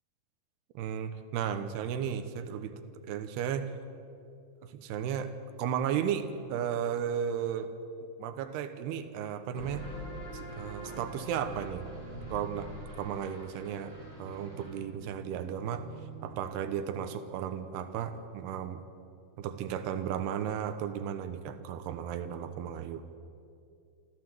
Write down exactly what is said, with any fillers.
Hmm, nah, misalnya nih, saya lebih, tet- eh, saya misalnya Komangayu nih, eh, maaf kata ini eh, apa namanya s- eh, statusnya apa nih? Kalau na- Komangayu misalnya eh, untuk di misalnya di agama, apakah dia termasuk orang apa em, untuk tingkatan Brahmana atau gimana nih Kak? Kalau Komangayu nama Komangayu.